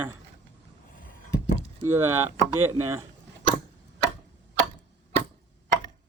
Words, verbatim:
Look at that, we're getting there.